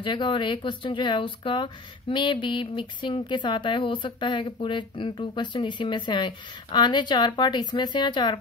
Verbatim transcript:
जाएगा। और एक क्वेश्चन जो है उसका मे बी मिक्सिंग के साथ आए, हो सकता है कि पूरे टू क्वेश्चन इसी में से आए। आने चार पार्ट इसमें से हैं, चार